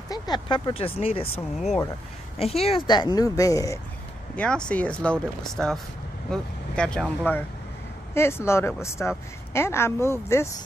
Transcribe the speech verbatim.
I think that pepper just needed some water. And here's that new bed. Y'all see it's loaded with stuff. Oop, got you on blur. It's loaded with stuff. And I moved this